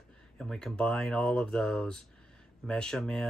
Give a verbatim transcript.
and we combine all of those, mesh them in